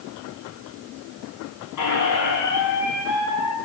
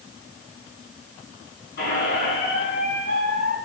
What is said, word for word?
(no speech)